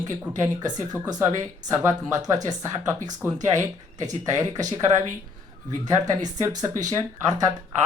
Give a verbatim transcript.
नेमके कुठे आणि कसे फोकस व्हावे, सर्वात महत्त्वाचे सहा टॉपिक्स कोणते आहेत, त्याची तयारी कशी करावी, विद्यार्थ्यांनी सेल्फ सफिशियंट अर्थात